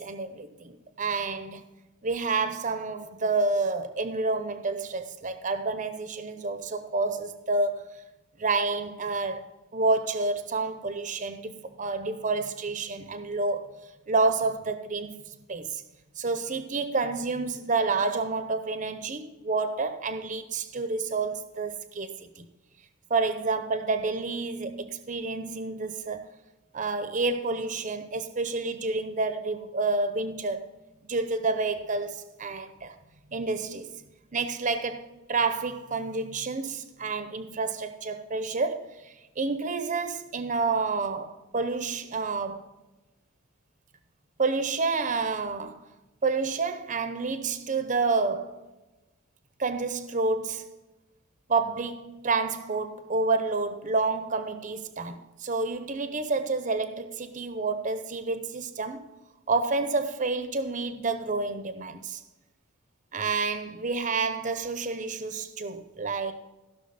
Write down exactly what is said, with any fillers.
and everything. And we have some of the environmental stress, like urbanization is also causes the rain, uh, water, sound pollution, def- uh, deforestation, and low, loss of the green space. So city consumes the large amount of energy, water, and leads to results the scarcity. For example, the Delhi is experiencing this uh, uh, air pollution, especially during the re- uh, winter, due to the vehicles and uh, industries. Next, like a traffic congestions and infrastructure pressure increases in uh, pollution, uh, pollution, uh, pollution, and leads to the congested roads, public transport overload, long committees time. So utilities such as electricity, water, sewage system often fail to meet the growing demands. And we have the social issues too, like